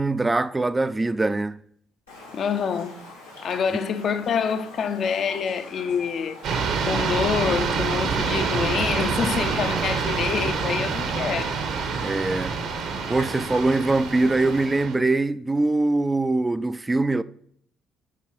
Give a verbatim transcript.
um Drácula da vida, né? Aham. Agora, se for pra eu ficar velha e com dor, com um monte de doença, sem caminhar direito, aí eu não quero. Pô, você falou em vampiro, aí eu me lembrei do, do filme